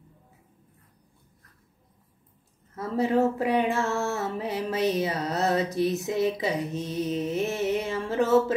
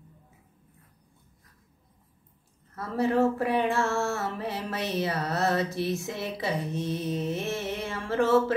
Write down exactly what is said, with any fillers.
हमरो प्रणाम मैया जी से कहिए, हमरो